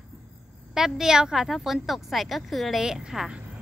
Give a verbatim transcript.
แป๊บเดียวค่ะถ้าฝนตกใส่ก็คือเละค่ะ